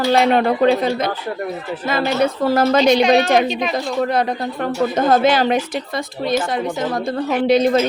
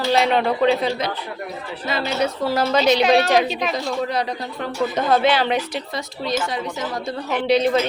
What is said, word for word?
Online order করে ফেলবেন। নাম, address, phone number, delivery charge বিকাশ করে অর্ডার কনফার্ম করতে হবে। আমরা স্টেট ফার্স্ট কুরিয়ার সার্ভিসের মাধ্যমে হোম ডেলিভারি